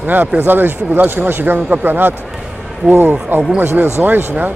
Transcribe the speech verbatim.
né? Apesar das dificuldades que nós tivemos no campeonato por algumas lesões, né?